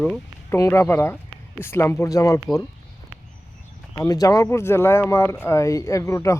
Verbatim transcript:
टोंगरापाड़ा इस्लामपुर জামালপুর। আমি জামালপুর জেলায় আমার এই এগারোটা